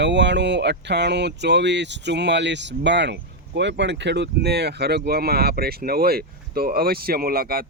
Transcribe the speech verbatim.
નવ્વાણું અઠ્ઠાણું ચોવીસ ચુમ્માલીસ બાણું કોઈ પણ ખેડૂતને હરગવામાં આ પ્રશ્ન હોય તો અવશ્ય મુલાકાત